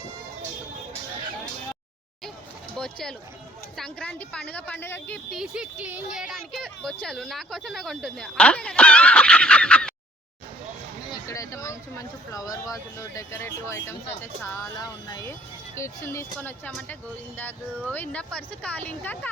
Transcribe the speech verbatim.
బొచ్చలు సంక్రాంతి పండుగ పండుగకి తీసి క్లీన్ చేయడానికి బొచ్చలు నా కోసమే కొంటుంది. ఇక్కడైతే మంచి మంచి ఫ్లవర్ వాజులు డెకరేటివ్ ఐటమ్స్ అయితే చాలా ఉన్నాయి. కిడ్స్ని తీసుకొని వచ్చామంటే గోవిందా గోవిందా పర్సు ఖాళీ ఇంకా